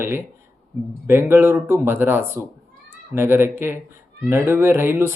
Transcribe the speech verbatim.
Bengaluru to Madras ನಗರಕ್ಕೆ ನಡುವೆ ರೈಲು